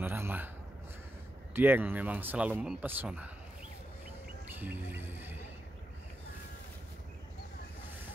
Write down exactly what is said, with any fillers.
Panorama Dieng memang selalu mempesona.